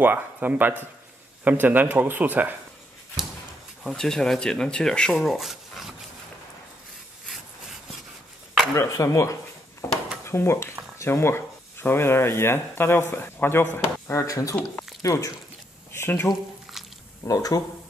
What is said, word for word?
啊，咱们把咱们简单炒个素菜。好，接下来简单切点瘦肉，放点蒜末、葱末、姜末，稍微来点盐、大料粉、花椒粉，来点陈醋、料酒、生抽、老抽、